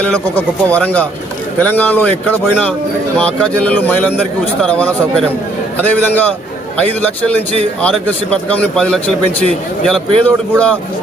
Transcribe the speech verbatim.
మహిళలకు ఒక గొప్ప వరంగా తెలంగాణలో ఎక్కడ పోయినా మా అక్క చెల్లెలు మహిళలందరికీ ఉచిత రవాణా సౌకర్యం. అదేవిధంగా ఐదు లక్షల నుంచి ఆరోగ్యశ్రీ పథకంని పది లక్షలు పెంచి ఇలా పేదోడు కూడా